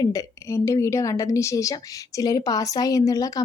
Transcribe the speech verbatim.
ഉണ്ട്. എൻ്റെ വീഡിയോ കണ്ടതിന് ശേഷം ചിലർ പാസ്സായി എന്നുള്ള